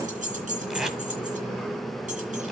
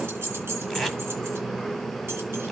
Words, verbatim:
(no speech)